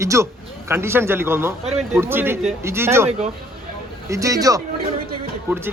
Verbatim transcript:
ഇജോ condition ചൊല്ലിക്കൊന്നു കുടിച്ചിട്ട് ഇജോ ഇജോ ഇജോ ഇജോ കുടിച്ചിട്ട്